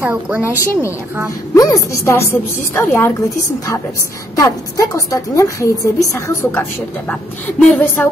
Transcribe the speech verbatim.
საუკუნეში მიიღო. მონასტრის დაარსების ისტორია არგვეთის მთავრებს დავით და კონსტანტინე მხეიძების სახელს უკავშირდება. მერვე